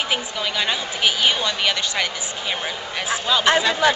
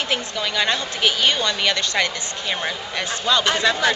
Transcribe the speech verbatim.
things going on. I hope to get you on the other side of this camera as well. Because I would love